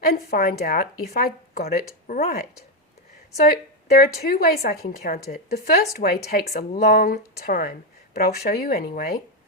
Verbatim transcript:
and find out if I got it right. So there are two ways I can count it. The first way takes a long time, but I'll show you anyway.